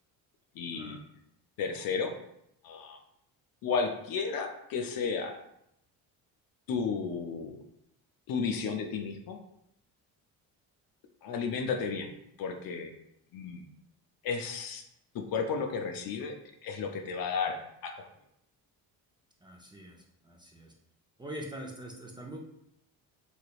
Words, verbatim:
Y tercero, ah, cualquiera que sea tu, tu visión de ti mismo, aliméntate bien, porque mm, es tu cuerpo lo que recibe, es lo que te va a dar a comer. Así es, así es. Oye, está, está, está, está muy